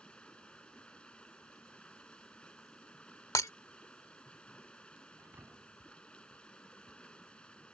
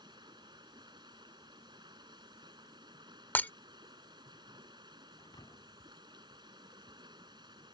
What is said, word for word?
(no speech)